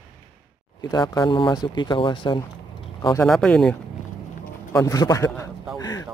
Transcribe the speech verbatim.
Kita akan memasuki kawasan kawasan apa ini? Konservasi.